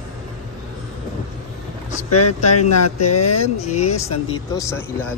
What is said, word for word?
Spare tire natin is nandito sa ilalim.